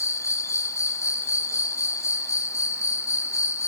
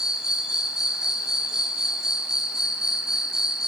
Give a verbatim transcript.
(no speech)